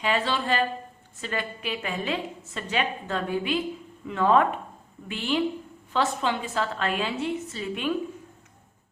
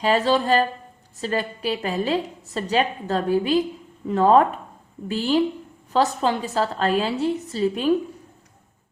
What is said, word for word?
has और have subject के पहले subject the baby, not, been, first form के साथ आई एन जी, स्लीपिंग,